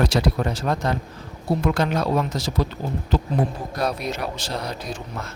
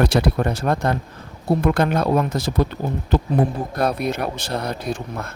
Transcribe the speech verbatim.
kerja di Korea Selatan, kumpulkanlah uang tersebut untuk membuka wirausaha di rumah.